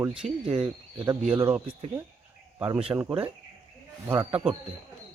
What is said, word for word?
বলছি যে এটা বিএলওর অফিস থেকে পারমিশন করে ভরাটটা করতে।